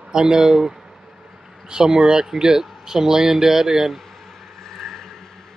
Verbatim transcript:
I know somewhere I can get some land at, and